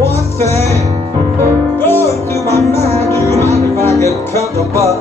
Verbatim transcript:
One thing going through my mind, you mind if I get comfortable?